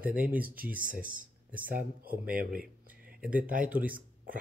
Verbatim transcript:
The name is Jesus, the Son of Mary, and the title is